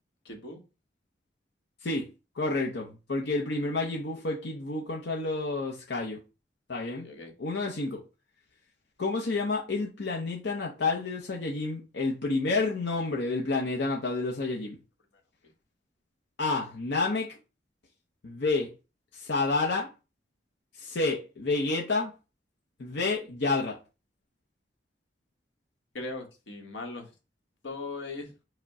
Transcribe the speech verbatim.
Kid Buu. Sí, correcto. Porque el primer Majin Buu fue Kid Buu contra los Kaio. ¿Está bien? Okay. Uno de cinco. ¿Cómo se llama el planeta natal de los Saiyajin? El primer nombre del planeta natal de los Saiyajin. A. Namek. B. Sadara. C. Vegeta. D. Yalrat. Creo que si mal no estoy,